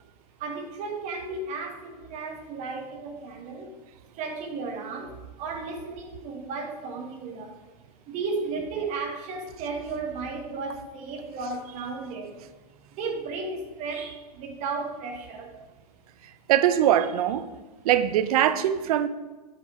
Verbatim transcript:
A ritual can be as simple as lighting a candle, stretching your arms, or listening to one song you love. These little actions tell your mind you're safe, you're grounded. They bring strength without pressure. That is what, no? Like detaching from